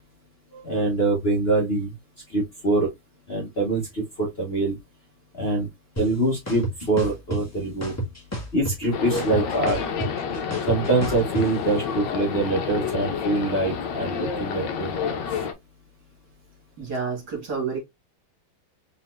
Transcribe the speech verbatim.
and uh, Bengali script for and Tamil script for Tamil and Telugu script for uh, Telugu. Each script is like art. Sometimes I feel just look like the letters and feel like I'm looking at paintings. Yeah, scripts are very